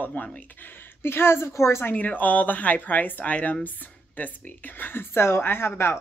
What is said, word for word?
in one week because of course I needed all the high priced items this week. So I have about